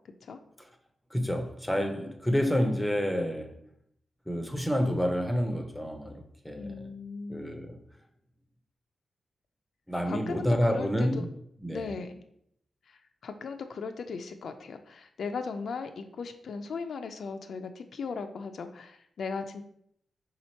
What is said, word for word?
그쵸? 그죠. 잘 그래서 인제 그 소심한 도발을 하는 거죠. 이렇게 음. 그 남이 가끔은 못 또 그럴 때도 알아보는 네. 네. 가끔은 또 그럴 때도 있을 것 같아요. 내가 정말 잊고 싶은 소위 말해서 저희가 티피오라고 하죠. 내가 진